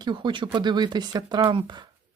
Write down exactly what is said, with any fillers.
Хочу подивитися, Трамп